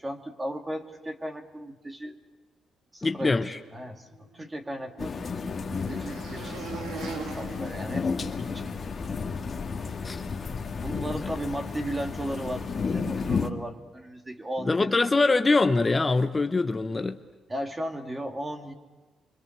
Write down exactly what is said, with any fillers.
Şu an Türk, Avrupa'ya Türkiye kaynaklı mülteci gitmiyormuş. He, Türkiye kaynaklı mülteci yani bunların tabii maddi bilançoları var, bilançoları var. Önümüzdeki on faturası var, ödüyor onları ya. Avrupa ödüyordur onları. Ya şu an ödüyor. on